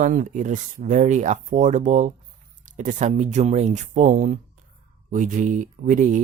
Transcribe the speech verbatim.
It is very affordable. It is a medium range phone with a, with a